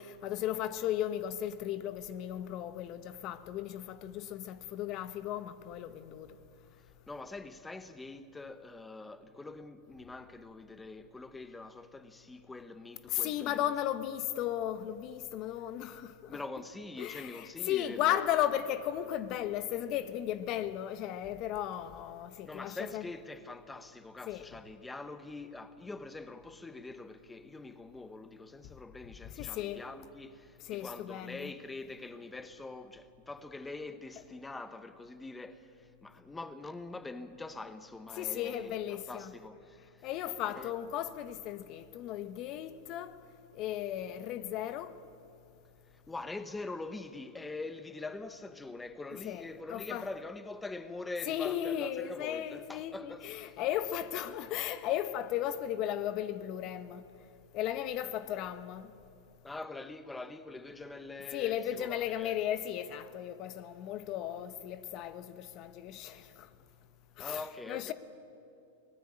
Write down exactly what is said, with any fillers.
vado, se lo faccio io mi costa il triplo che se mi compro quello già fatto, quindi ci ho fatto giusto un set fotografico ma poi l'ho venduto. No, ma sai, di Steins Gate, uh, quello che mi manca, devo vedere, quello che è una sorta di sequel, midquel. Sì, madonna, l'ho visto, l'ho visto, madonna. Me lo consigli? Cioè, mi consigli? Sì, guardalo perché comunque è bello, è Steins Gate, quindi è bello, cioè, però... Sì, no, ma Steins Gate è fantastico, cazzo, sì. C'ha dei dialoghi. Io per esempio non posso rivederlo perché io mi commuovo, lo dico senza problemi, cioè sì, c'ha sì. dei dialoghi sì, di quando stupendo. Lei crede che l'universo, cioè il fatto che lei è destinata, per così dire, ma, ma non, vabbè, già sai, insomma, sì, è, sì, è bellissimo. Fantastico. E io ho fatto un cosplay di Steins Gate, uno di Gate e Re Zero. Wow, Re Zero lo vidi, eh, vidi la prima stagione, quello lì, sì, quello lì che in pratica ogni volta che muore sì, parte la sì, sì. E io ho fatto e io ho fatto i cosplay di quella con i capelli blu, Rem, e la mia amica ha fatto Ram. Ah, quella lì, quella lì, quelle due gemelle. Sì, le due gemelle cameriere, sì, esatto, io poi sono molto stile Psycho sui personaggi che scelgo. Ah, ok, okay.